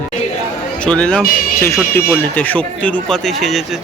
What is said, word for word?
চলে এলাম ছেষট্টি পল্লীতে, শক্তির উপাতে সেজেছে